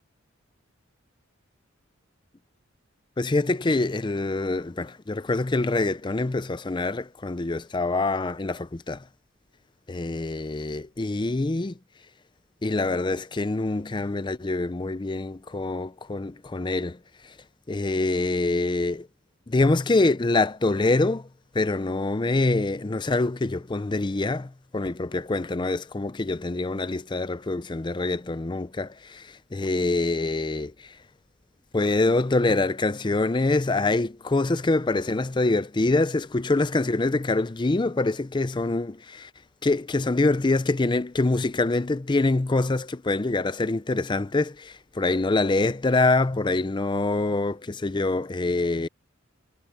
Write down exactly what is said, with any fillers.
Pues fíjate que el, bueno, yo recuerdo que el reggaetón empezó a sonar cuando yo estaba en la facultad. Eh, y, y la verdad es que nunca me la llevé muy bien con, con, con él. Eh, digamos que la tolero, pero no me, no es algo que yo pondría por mi propia cuenta, ¿no? Es como que yo tendría una lista de reproducción de reggaetón, nunca. Eh, Puedo tolerar canciones, hay cosas que me parecen hasta divertidas. Escucho las canciones de Karol G, me parece que son, que, que son divertidas, que tienen, que musicalmente tienen cosas que pueden llegar a ser interesantes. Por ahí no la letra, por ahí no, qué sé yo.